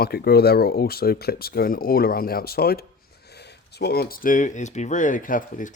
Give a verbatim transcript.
Market grille, there are also clips going all around the outside. So what we want to do is be really careful with these